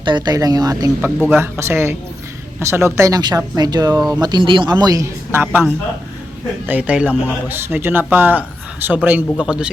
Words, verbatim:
Tayo-tayo lang yung ating pagbuga kasi nasa loob tayo ng shop, medyo matindi yung amoy, tapang. Tayo-tayo lang mga boss. Medyo napa sobra yung buga ko doon.